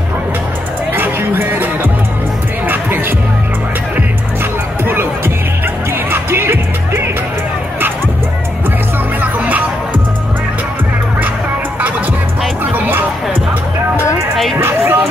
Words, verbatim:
You had it on vacation. Till I pull up, get it, get it, get it. Race on me like a mob. I was jet like a mob.